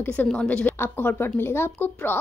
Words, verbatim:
कि सिर्फ non veg आपको हॉट पॉट मिलेगा, आपको